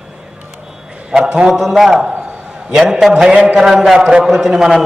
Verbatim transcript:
అర్థమవుతుందా? ఎంత భయంకరంగా ప్రకృతిని మనం